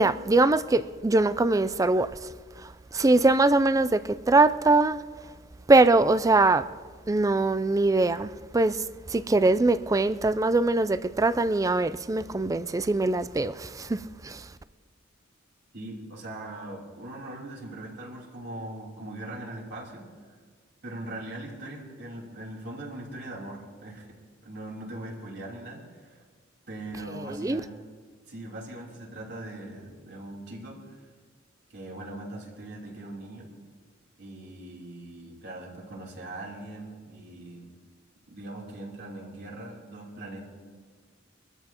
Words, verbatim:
Ya, digamos que yo nunca me vi Star Wars. Sí sé más o menos de qué trata, pero, o sea, no, ni idea. Pues, si quieres me cuentas más o menos de qué tratan y a ver si me convences y me las veo. Y, o sea, uno normalmente siempre ve Star Wars como, como guerra en el espacio, pero en realidad la historia, en, en el fondo es una historia de amor. No, no te voy a spoilear ni nada, pero Ok. básicamente, sí, básicamente se trata de, de un chico que, bueno, cuenta su historia desde que era un niño y, claro, después conoce a alguien y digamos que entran en guerra dos planetas.